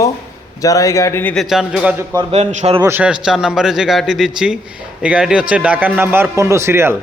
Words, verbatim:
যারা এই গাড়িটি নিতে চান যোগাযোগ করবেন। সর্বশেষ চার নম্বরে যে গাড়িটি দিচ্ছি, এই গাড়িটি হচ্ছে ঢাকার নাম্বার পনেরো সিরিয়াল।